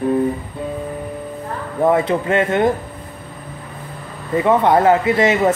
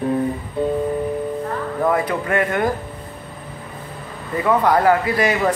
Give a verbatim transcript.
Rồi chụp rê thứ thì có phải là cái rê vừa